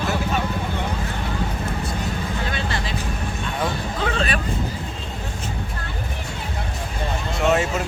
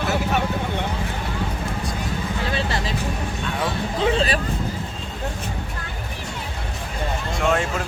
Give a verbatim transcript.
so ఇప్పుడు